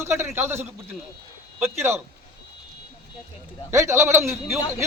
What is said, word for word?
ಕಂಡ್ರೆ ಕಾಲದಲ್ಲಿ ಬಿಡ್ತೀನಿ ಬದುಕಿರೋರು ರೈಟ್ ಅಲ್ಲ ಮೇಡಮ್. ನೀವು